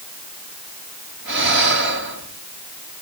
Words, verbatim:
(no speech)